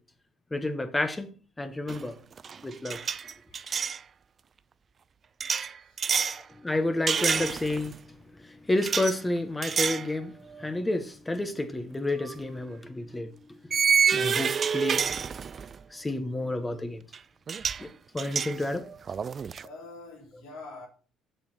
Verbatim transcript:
Written by passion and remember with love. I would like to end up saying it is personally my favorite game, and it is statistically the greatest game ever to be played. And I hopefully see more about the game. Okay. For anything to add up? Falamos, Micho. Uh, yeah.